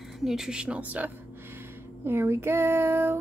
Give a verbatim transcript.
nutritional stuff. There we go.